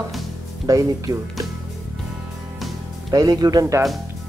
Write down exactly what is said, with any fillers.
Dilocute. Dilocute and tab